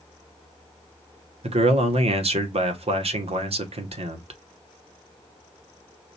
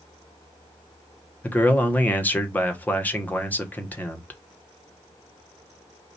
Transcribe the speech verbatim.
The girl only answered by a flashing glance of contempt.